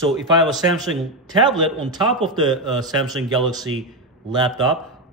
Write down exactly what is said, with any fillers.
So if I have a Samsung tablet on top of the uh, Samsung Galaxy laptop,